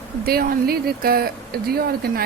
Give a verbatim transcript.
They only reorganize